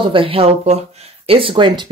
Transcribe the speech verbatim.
of a helper, it's going to